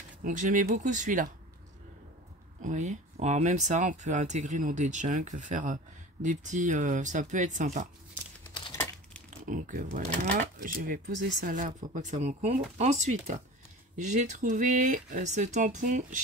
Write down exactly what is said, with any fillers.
Donc j'aimais beaucoup celui-là. Vous voyez? Alors même ça, on peut intégrer dans des junks, faire euh, des petits... Euh, ça peut être sympa. Donc euh, voilà, je vais poser ça là pour pas que ça m'encombre. Ensuite, j'ai trouvé euh, ce tampon